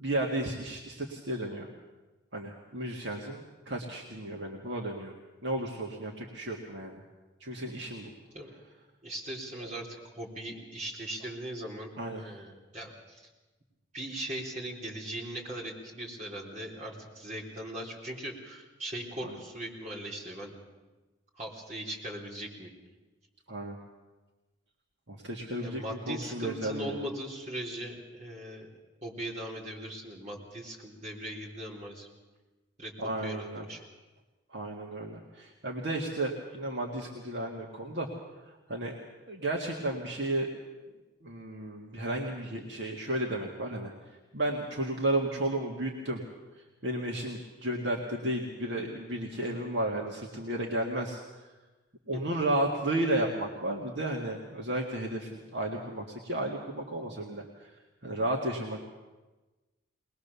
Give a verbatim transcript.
Bir yerde iş, iş, istatistiğe dönüyor. Hani müzisyensin, kaç kişi dinliyor beni, buna dönüyor. Ne olursa olsun yapacak bir şey yok yani. Çünkü senin işin bu. Tabii. İster istemez artık hobiyi işleştirdiği zaman e, ya bir şey senin geleceğini ne kadar etkiliyorsa herhalde artık zevkten daha çok. Çünkü şey korkusu büyük ihtimalle işte ben haftayı çıkarabilecek miyim? Aynen. Haftayı çıkarabilecek miyim? Maddi sıkıntın olmadığı sürece e, hobiye devam edebilirsin. Maddi sıkıntı devreye girdiği an maalesef direkt kopuyor herhalde bir şey. Aynen öyle. Ya bir de işte yine maddi sıkıntıyla aynı bir konuda hani gerçekten bir şeyi hmm, herhangi bir şey şöyle demek var hani ben çocuklarımı çoluğumu büyüttüm benim eşim dertte değil bir, bir iki evim var yani sırtım yere gelmez onun rahatlığıyla yapmak var bir de hani özellikle hedefin aile kurmaksa ki aile kurmak olmasa bile yani rahat yaşamak